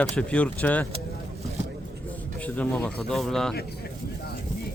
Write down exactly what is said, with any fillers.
Przepiórcze, przydomowa hodowla.